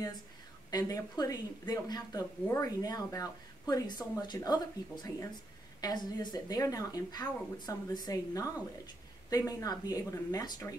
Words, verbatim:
and they're putting, they don't have to worry now about putting so much in other people's hands, as it is that they're now empowered with some of the same knowledge. They may not be able to master it